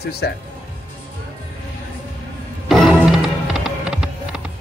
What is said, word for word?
Two set.